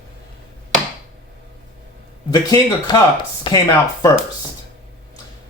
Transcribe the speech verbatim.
the King of Cups came out first.